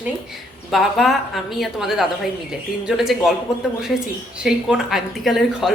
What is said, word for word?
নেই বাবা আমি আর তোমাদের দাদাভাই মিলে তিনজনে যে গল্প করতে বসেছি সেই কোন আগদিকালের গল্প